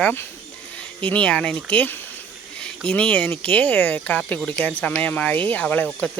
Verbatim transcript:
ഇനിയാണ് എനിക്ക് ഇനി എനിക്ക് കാപ്പി കുടിക്കാൻ സമയമായി. അവളെ ഒക്കത്ത്